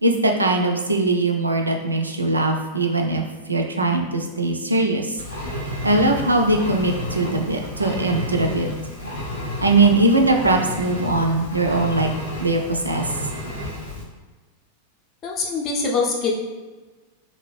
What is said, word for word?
It's the kind of silly humor that makes you laugh even if you're trying to stay serious. I love how they commit to the bit, to into the bit. I mean, even the props move on their own like they're possessed. Those invisible skit